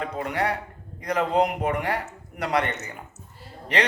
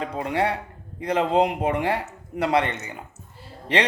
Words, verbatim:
போடுங்க, இதில் ஓம் போடுங்க, இந்த மாதிரி எழுதிக்கணும்.